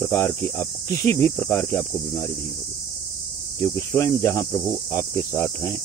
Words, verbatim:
प्रकार की आप किसी भी प्रकार की आपको बीमारी नहीं होगी, क्योंकि स्वयं जहाँ प्रभु आपके साथ हैं